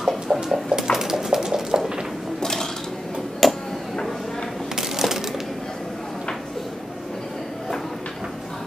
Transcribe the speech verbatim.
(no speech)